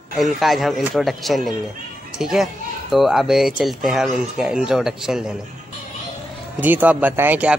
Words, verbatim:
इनका आज हम इंट्रोडक्शन लेंगे, ठीक है। तो अब चलते हैं हम इनका इंट्रोडक्शन लेने। जी तो आप बताएं कि आप